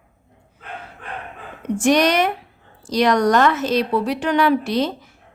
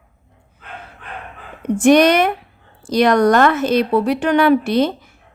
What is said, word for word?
যে ই আল্লাহ এই পবিত্র নামটি